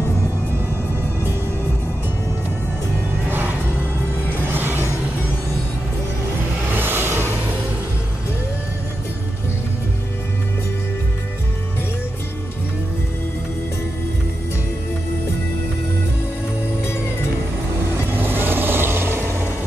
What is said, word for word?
(no speech)